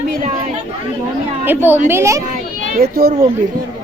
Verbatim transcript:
हे बोंबील आहेत, हे चोर बोंबील.